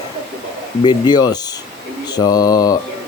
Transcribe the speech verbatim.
videos. So